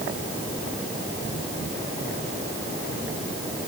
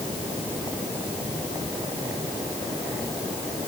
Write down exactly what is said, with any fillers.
(no speech)